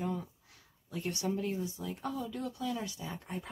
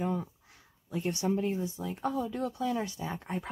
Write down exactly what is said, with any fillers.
don't, like if somebody was like, oh, do a planner stack, I probably